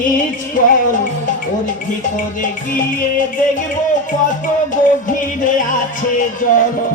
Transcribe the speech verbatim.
ওর ভিতরে গিয়ে দেখবো কত গভীরে আছে জল।